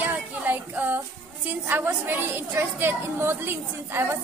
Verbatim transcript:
like uh, since I was very interested in modeling since I was